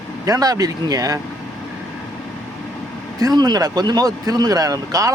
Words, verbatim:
ஏன்டா அப்படி இருக்கீங்க? திருந்துங்கடா, கொஞ்சமாவது திருந்துங்கடா. அந்த காலம்